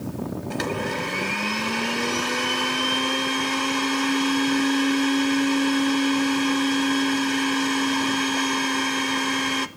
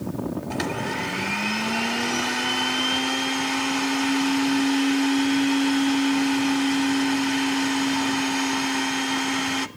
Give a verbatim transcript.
(no speech)